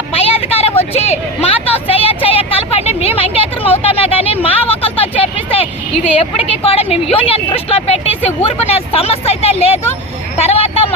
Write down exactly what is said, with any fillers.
పై అధికారం వచ్చి మాతో చెయ్య చెయ్య కలపండి, మేము అంగీకారం అవుతామే కానీ మా ఒకరితో చేపిస్తే ఇది ఎప్పటికీ కూడా మేము యూనియన్ దృష్టిలో పెట్టేసి ఊరుకునే సమస్య అయితే లేదు. తర్వాత